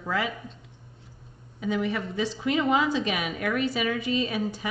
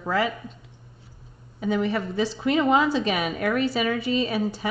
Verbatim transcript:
regret. And then we have this Queen of Wands again, Aries energy and